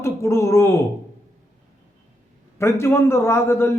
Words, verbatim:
ಕುಡಿದ್ರು. ಪ್ರತಿಯೊಂದು ರಾಗದಲ್ಲಿ